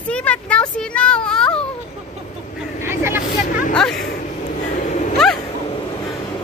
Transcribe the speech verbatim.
Simat daw sinaw, oh! Ay, sa lakyan ha?